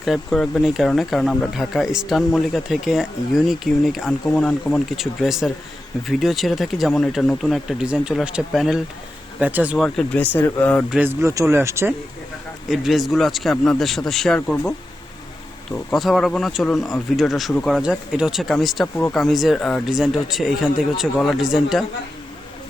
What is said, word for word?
Subscribe করে রাখবেন এই কারণে, কারণ আমরা ঢাকা ইস্টার্ন মল্লিকা থেকে ইউনিক ইউনিক আনকমন আনকমন কিছু ড্রেসের ভিডিও ছেড়ে থাকি। যেমন এটা নতুন একটা ডিজাইন চলে আসছে, প্যানেল প্যাচেস ওয়ার্কের ড্রেসের ড্রেসগুলো চলে আসছে। এই ড্রেসগুলো আজকে আপনাদের সাথে শেয়ার করব। তো কথা বাড়াবো না, চলুন ভিডিওটা শুরু করা যাক। এটা হচ্ছে কামিজটা, পুরো কামিজের ডিজাইনটা হচ্ছে এইখান থেকে হচ্ছে গলার ডিজাইনটা,